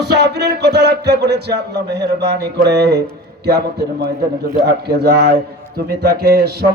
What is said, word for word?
মুসাফিরের কথা রক্ষা করেছে আল্লাহ মেহেরবানি করে কিয়ামতের ময়দানে যদি আটকে যায় তুমি তাকে